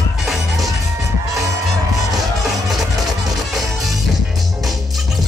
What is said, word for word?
(no speech)